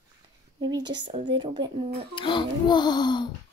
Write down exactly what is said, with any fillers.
Maybe just a little bit more. Whoa!